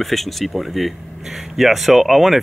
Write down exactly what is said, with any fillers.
efficiency point of view? Yeah, so I want to